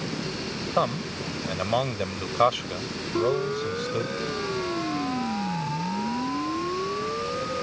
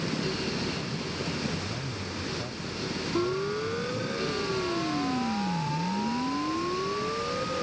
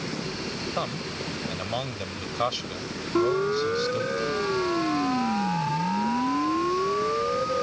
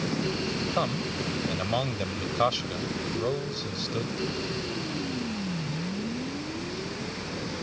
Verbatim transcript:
Some, and among them Lukashka, rose and stood.